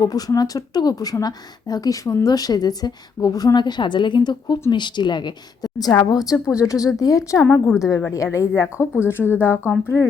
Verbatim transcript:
গোপুসোনা, ছোট্ট গোপুসোনা দেখো কি সুন্দর সেজেছে। গোপুসোনাকে সাজালে কিন্তু খুব মিষ্টি লাগে। তো যাবো হচ্ছে পুজো টুজো দিয়ে হচ্ছে আমার গুরুদেবের বাড়ি। আর এই দেখো পুজো টুজো দেওয়া কমপ্লিট,